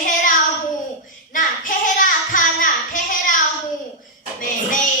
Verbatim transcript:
ठहरा हूँ ना ठहरा खाना ठहरा हूँ मैंने